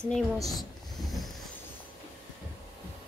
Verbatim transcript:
His name was